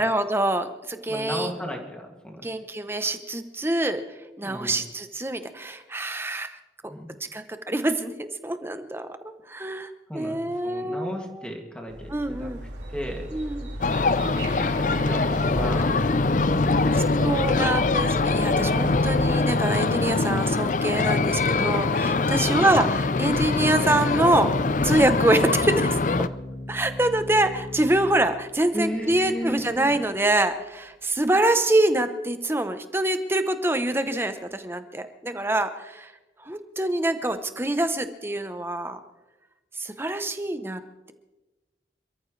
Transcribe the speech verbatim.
なるほど。そ、ま、原因直さなきゃそうなんすよ。原因究明しつつ、直しうん。つつみたい。はあ、こう、うん。時間かかりますね。そうなんだ。へそうなんですよ。そのえ。直していかなきゃいうんうん。けなくて、うん。まあそうなんですね。いや、私ほんとにだからエンジニアさん尊敬なんですけど、私はエンジニアさんの通訳をやってるんですよ。なので、自分ほら、全へ然クリエイティブじゃえ。ないので、素晴らしいなっていつも思う。人の言ってることを言うだけじゃないすか、私なんて。だから、ほんとになんかを作り出すっていうのは、素晴らしいなって。